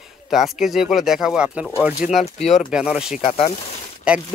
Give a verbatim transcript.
তো আজকে যেগুলো দেখাবো আপনার অরিজিনাল পিওর বেনারসি কাতান, একদম